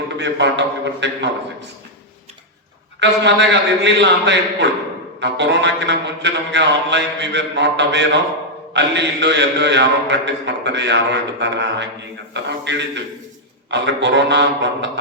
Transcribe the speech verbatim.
To B A part of your technologies. ಅಕಸ್ಮಾತ್ ಅದು ಇರ್ಲಿಲ್ಲ ಅಂತ ಇಟ್ಕೊಳ್ಳಿ, ನಾವು ಕೊರೋನಾಕಿನ ಮುಂಚೆ ನಮ್ಗೆ online V wear not aware of, ಅಲ್ಲಿ ಇಲ್ಲೋ ಎಲ್ಲೋ ಯಾರೋ ಪ್ರಾಕ್ಟೀಸ್ ಮಾಡ್ತಾರೆ, ಯಾರೋ ಇಡ್ತಾರ ಹಂಗ ಹಿಂಗ ಅಂತ ನಾವು ಕೇಳಿದ್ವಿ. ಆದ್ರೆ ಕೊರೋನಾ ಬಂದ